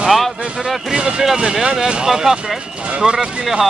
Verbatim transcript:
Já, þeir þurfa að þrífa til að minni, þannig að þetta er bara takk fyrir. Þú eru að skilja það.